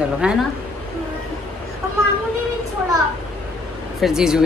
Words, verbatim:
चलो है ना, और मामू ने भी छोड़ा, फिर जीजू